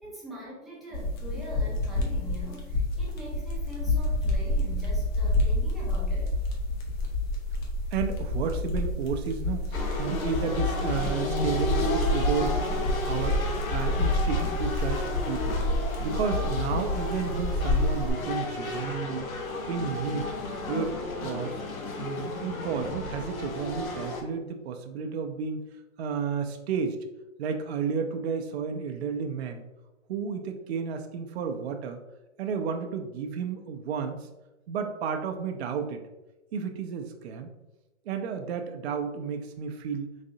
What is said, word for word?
It's manipulative, cruel, and cunning, you know. It makes me feel so drained just uh, thinking about it. And what's even worse is no, is that is uh, scares away our uh, instinct to trust people. Because now, even when someone becomes genuinely in need, your pause, mm, you pause, you hesitate when you calculate the possibility of being uh, staged. Like earlier today, I saw an elderly man who, with a cane, asking for water, and I wanted to give him once, but part of me doubted if it is a scam, and uh, that doubt makes me feel